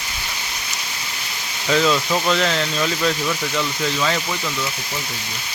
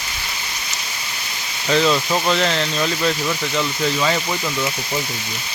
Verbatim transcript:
હવે જો છોકરો જાય ને એની ઓલી પાસેથી વરસાદ ચાલુ થયો. જો અહીંયા પહોંચ્યો ને તો આખો કોલ થઈ ગયો.